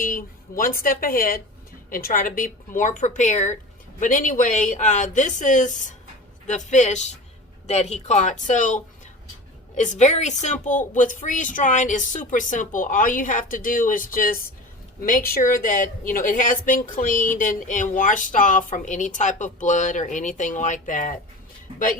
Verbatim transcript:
be one step ahead and try to be more prepared. But anyway, uh, this is the fish that he caught. So it's very simple. With freeze drying, it's super simple. All you have to do is just make sure that, you know, it has been cleaned and, and washed off from any type of blood or anything like that. But